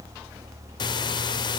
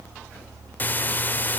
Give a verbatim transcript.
(no speech)